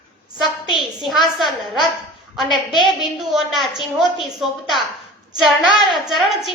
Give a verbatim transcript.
શક્તિ, સિંહાસન, રથ અને બે બિંદુઓના ચિહ્નોથી શોભતા ચરણા ચરણ